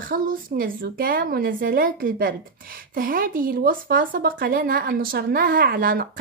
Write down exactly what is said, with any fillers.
التخلص من الزكام ونزلات البرد. فهذه الوصفة سبق لنا أن نشرناها على